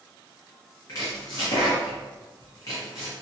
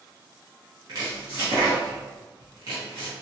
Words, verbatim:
(no speech)